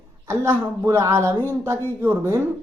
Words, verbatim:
আল্লাহ রাব্বুল আলামিন তাকে কি করবেন